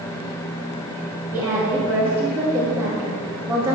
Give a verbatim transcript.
The Angry Birds different design. What